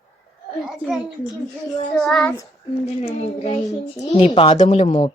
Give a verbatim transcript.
నీ పాదములు మోపి